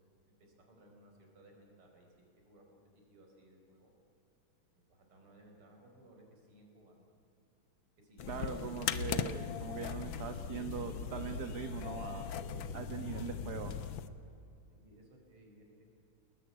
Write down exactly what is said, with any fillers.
empiezas a traer una cierta desventaja y si es que jugar competitivo así, como, vas a estar una desventaja con jugadores que siguen jugando. Que siguen claro, como que, como que ya no está haciendo totalmente el ritmo, ¿no? A, a ese nivel de juego.